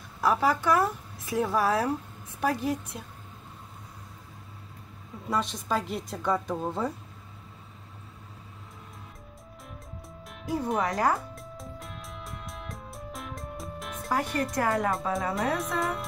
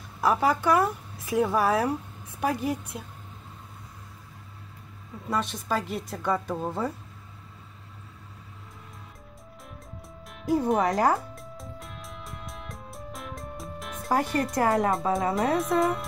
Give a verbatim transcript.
А пока сливаем спагетти. Вот наши спагетти готовы. И вуаля! Спагетти а-ля болонезе